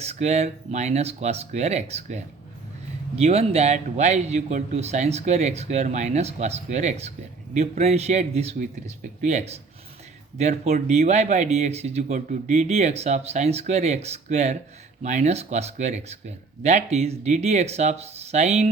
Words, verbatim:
square minus cos square x square. Given that y is equal to sin square x square minus cos square x square. Differentiate this with respect to x. Therefore, dy by dx is equal to d dx of sin square x square minus cos square x square. That is, d dx of sin